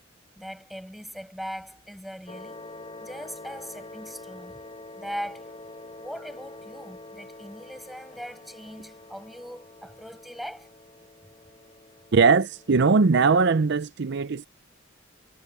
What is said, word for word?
that every setbacks is a really just a stepping stone. That what about you? That any lesson that change how you approach the life? Yes, you know, never underestimate